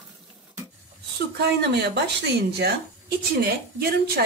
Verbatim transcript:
Su kaynamaya başlayınca içine yarım çay